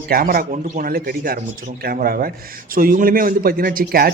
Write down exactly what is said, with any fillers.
Camera கொண்டு போனாலே கடிக்க ஆரம்பிச்சிடும் கேமராவை. ஸோ இவங்களுமே வந்து பார்த்தீங்கன்னா கேட்ச்